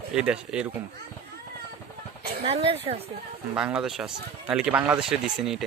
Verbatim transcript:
এই দেশ এরকম বাংলাদেশ আছে বাংলাদেশ আছে নালে কি বাংলাদেশে দিছেন এটা